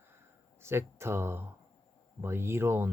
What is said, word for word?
섹터, 뭐 이론